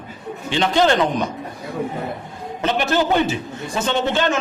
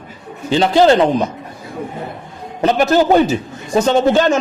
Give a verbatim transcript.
Inakera na umma. Unapatiwa pointi. Kwa sababu gani?